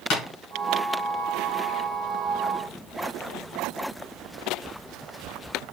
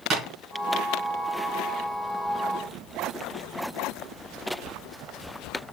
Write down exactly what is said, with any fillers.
(no speech)